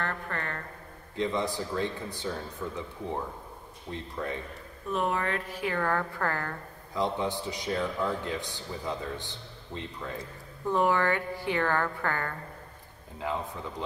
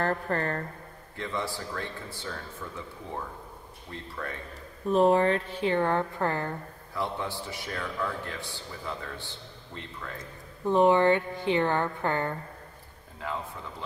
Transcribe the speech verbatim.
our prayer. Give us a great concern for the poor, we pray. Lord, hear our prayer. Help us to share our gifts with others, we pray. Lord, hear our prayer. And now for the blessing.